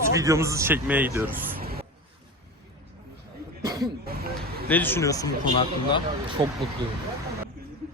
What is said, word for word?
Videomuzu çekmeye gidiyoruz. Ne düşünüyorsun bu konu hakkında? Çok mutluyum.